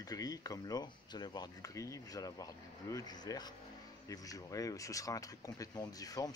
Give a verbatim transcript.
gris comme là, vous allez avoir du gris, vous allez avoir du bleu, du vert, et vous aurez, ce sera un truc complètement difforme.